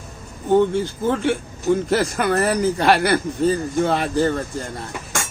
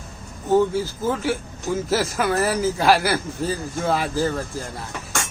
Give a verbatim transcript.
वो बिस्कुट उनके समय निकालें फिर जो आधे बचे ना।